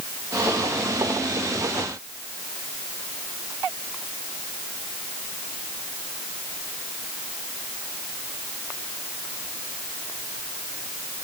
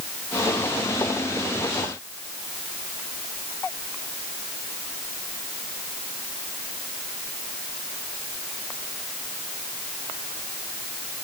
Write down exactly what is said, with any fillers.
(no speech)